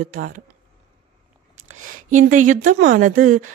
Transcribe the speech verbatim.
இந்த யுத்தமானது